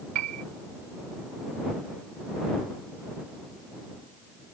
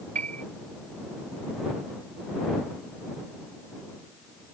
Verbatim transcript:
(no speech)